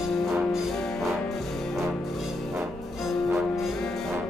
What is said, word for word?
(no speech)